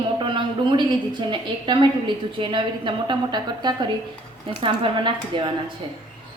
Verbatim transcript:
મોટો નંગ ડુંગળી લીધી છે ને એક ટમેટું લીધું છે. એને આવી રીતના મોટા મોટા કટકા કરી સાંભારમાં નાખી દેવાના છે.